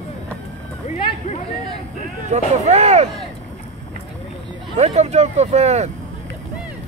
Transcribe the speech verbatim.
Jump the fan! Make him jump the fan!